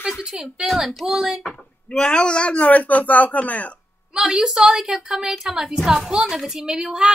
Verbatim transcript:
difference between Phil and pulling? Well, how was I know they're supposed to all come out? Mom, you saw they kept coming anytime. If you stop pulling the fifteen, maybe you'll have